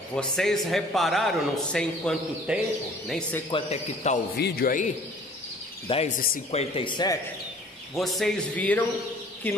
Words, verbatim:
Vocês repararam, não sei em quanto tempo, nem sei quanto é que tá o vídeo aí, dez e cinquenta e sete, vocês viram que